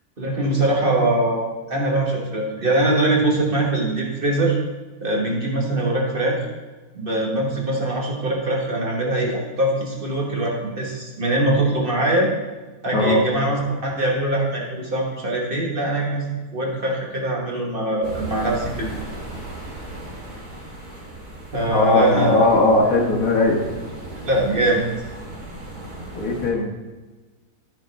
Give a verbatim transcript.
لكن بصراحة أنا بعشق الفراخ، يعني أنا درجة وصلت معايا في الديب فريزر. آه، بنجيب مثلا وراك فراخ، ب- بمسك مثلا عشرة وراك فراخ، أنا أعملها إيه، أحطها في كيس كل ورك لوحده، بحيث منين ما تطلب معايا أجي اه. الجماعة مثلا عندي يعملوا لحمة يعملوا سمك مش عارف إيه، لا أنا أجي ماسك ورك فرخة كده أعمله مع مع نفسي كده. اه فلا أنا، اه اه حلو ده، رايق. لا جامد. وايه تاني؟